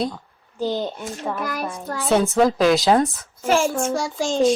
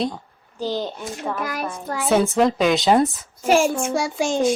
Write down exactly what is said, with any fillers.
They and God's sensual patience, sensual patience.